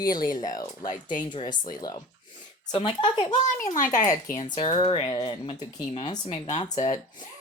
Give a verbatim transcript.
really low, like dangerously low. So I'm like, okay, well, I mean, like I had cancer and went through chemo, so maybe that's it.